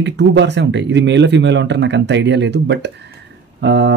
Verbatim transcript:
Two బార్సే ఉంటాయి. ఇది male female ఉంటారు నాకు అంత ఐడియా లేదు. బట్